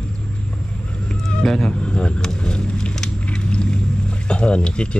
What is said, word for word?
ได้ครับเฮินเฮินที่จุ